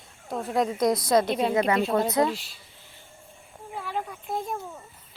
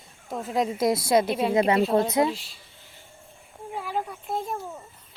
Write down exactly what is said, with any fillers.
তো সেটা দিতে এসছে আর দেখি ব্যায়াম করছে।